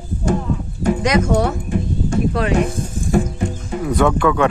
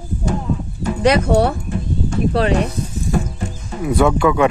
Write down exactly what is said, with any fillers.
দেখো কি করে, যজ্ঞ করে।